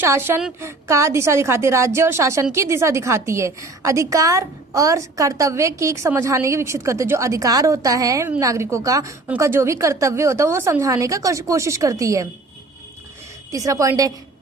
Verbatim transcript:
शासन का दिशा दिखाती है, राज्य और शासन की दिशा दिखाती है। अधिकार और कर्तव्य की समझाने की विकसित करते, जो अधिकार होता है नागरिकों का, उनका जो भी कर्तव्य होता है वो समझाने का कोशिश करती है। तीसरा पॉइंट है